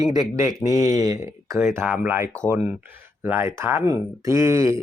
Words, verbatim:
ยิ่งเด็กๆนี่เคยถามหลายคนหลายท่านที่